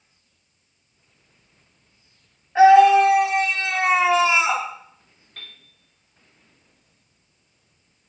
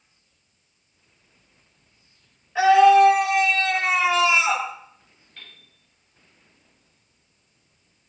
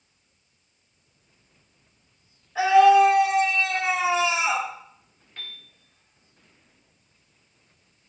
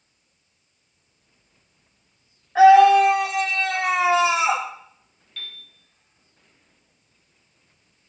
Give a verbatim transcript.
(no speech)